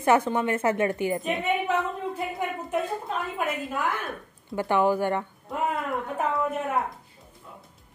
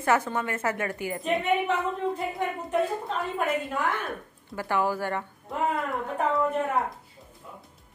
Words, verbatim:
सासू माँ मेरे साथ लड़ती रहती है। मेरी बाबू भी उठेगी मेरे पुत्र को पकानी पड़ेगी ना। बताओ जरा, बताओ जरा।